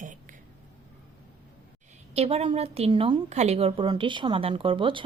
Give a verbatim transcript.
এক। এবার আমরা তিন নং খালি ঘর পূরণটির সমাধান করব।